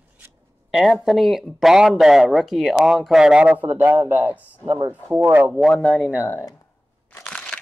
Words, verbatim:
Anthony Bonda, rookie on-card auto for the Diamondbacks, numbered four of one ninety-nine.